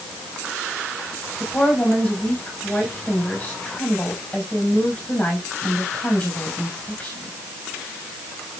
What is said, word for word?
The poor woman's weak, white fingers trembled as they moved the knife under conjugal inspection.